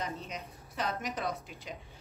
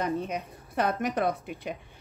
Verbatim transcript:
है, साथ में क्रॉस स्टिच है।